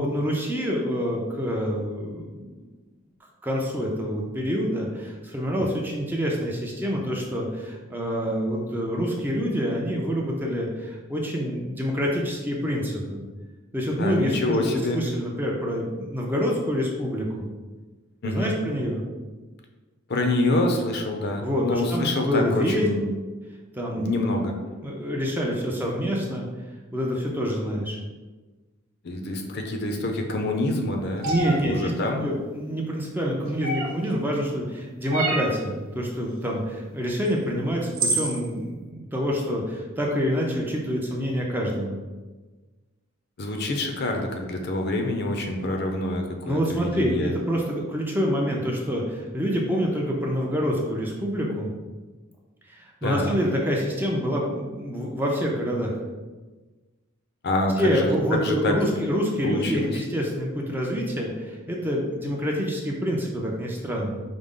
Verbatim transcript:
Вот на Руси, э, к к концу этого вот периода сформировалась очень интересная система. То, что, э, вот, э, русские люди, они выработали очень демократические принципы. То есть вот А, многие ничего слышали себе. слышали, например, про Новгородскую республику. Знаешь Мгм. про нее? Про неё слышал, да, Вот, то, но что там слышал был так очень вече, там, немного. э, решали всё совместно. Вот это всё тоже знаешь. И то есть какие-то истоки коммунизма, да, Не не, уже здесь как там? бы не принципиально коммунизм, не коммунизм, важно, что демократия. То, что там решения принимаются путем того, что так или иначе учитывается мнение каждого. Звучит шикарно, как для того времени очень прорывное Ну вот какое-то смотри, это видение. просто ключевой момент, то, что люди помнят только про Новгородскую республику. Но на самом Да. деле такая система была, м, в во всех городах. А как Все, же как вот же так русские русские люди, получилось? естественный путь развития- это демократические принципы, как ни странно.